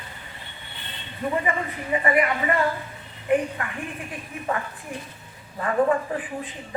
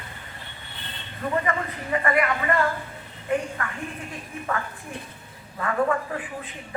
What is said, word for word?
ধ্রুব যখন সিংহা, তাহলে আমরা এই কাহিনী থেকে কি পাচ্ছি? ভাগবত তো সুসিদ্ধ